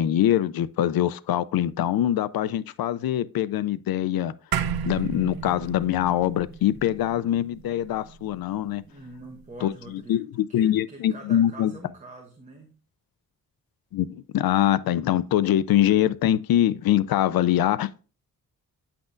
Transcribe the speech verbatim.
engenheiro, de fazer os cálculos, então não dá para a gente fazer pegando ideia, da, no caso da minha obra aqui, pegar as mesmas ideias da sua, não, né? Não pode, Todo Rodrigo, porque, porque cada caso é um caso, né? Ah, tá. Então, todo jeito o engenheiro tem que vir cá avaliar.